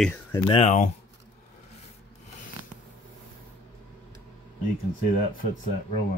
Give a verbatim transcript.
And now you can see that fits that rolling